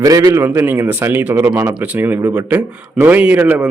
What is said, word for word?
விரைவில் வந்து நீங்கள் இந்த சளி தொடர்பான பிரச்சனைகளை விடுபட்டு நோயீரலை